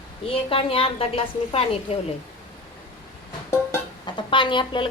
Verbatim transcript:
एक आणि अर्धा ग्लास मी पाणी ठेवलंय. आता पाणी आपल्याला